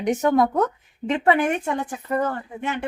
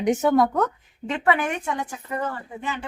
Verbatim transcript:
So మాకు grip అనేది చాలా చక్కగా ఉంటుంది. అంటే